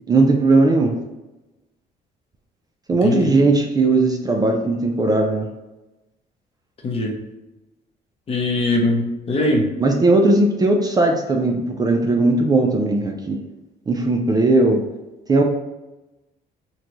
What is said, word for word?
Não tem problema nenhum. Tem um monte Entendi. de gente que usa esse trabalho como temporário, né? Entendi. E, e aí? Mas tem outros, tem outros sites também para procurar emprego muito bom também aqui. Infoempleo, tem